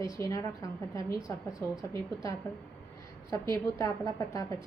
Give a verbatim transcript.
เชนะรักขังพันธมิสัพพโสสัพเพพุตตาสัพเพพุตตาพระปตาปัจ